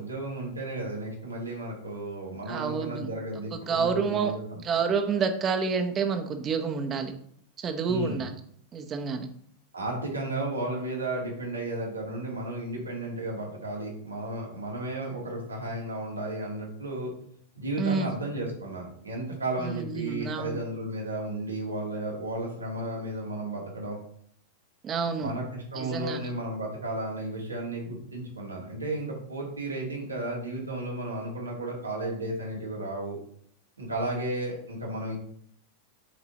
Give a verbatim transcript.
ఉద్యోగం ఉంటేనే గదా! నెక్స్ట్ మళ్ళీ మనకు మనం అవును. అనుకున్నది జరగద్ది. ఒక కుటుంబంలో గౌరవం, జరుగుతున్న గౌరవం దక్కాలి అంటే మనకు ఉద్యోగం ఉండాలి. చదువు హ్మ్. ఉండాలి. నిజంగానే. ఆర్థికంగా వాళ్ళ మీద డిపెండ్ అయ్యే దగ్గర నుండి మనం ఇండిపెండెంట్‌గా బతకాలి. మనం మనమే ఒకరికి సహాయంగా ఉండాలి అన్నట్లు జీవితాన్ని హ్మ్. అర్థం చేసుకున్నాను. ఎంతకాలం అని హ్మ్. చెప్పి హ్మ్. అవును. తల్లిదండ్రుల మీద ఉండి వాళ్ళ వాళ్ళ శ్రమ మీద మనం బతకడం. అవును. మన కష్టంలోనే నిజంగానే. మనం బతకాలా అన్న ఈ విషయాన్ని గుర్తించుకున్నాను. అంటే ఇంక ఫోర్త్ ఇయర్ అయితే ఇంకా జీవితంలో మనం అనుకున్నా కూడా కాలేజ్ డేస్ అనేటివి రావు. ఇంక అలాగే ఇంక మనం